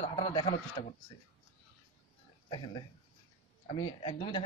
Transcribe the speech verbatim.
হাঁটাটা দেখানোর চেষ্টা করতেছি। দেখেন দেখেন আমি একদমই